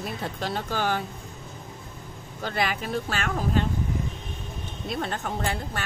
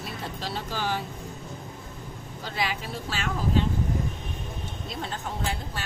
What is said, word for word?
miếng thịt coi nó có có ra cái nước máu không ha. Nếu mà nó không ra nước máu